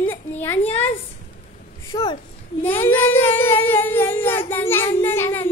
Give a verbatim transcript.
Nyanya's short.